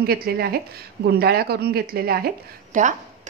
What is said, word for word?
घेतलेल्या आहेत, गुंडाळ्या करून घेतलेल्या आहेत, त्या